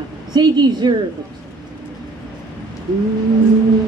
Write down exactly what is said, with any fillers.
They deserve it. Mm.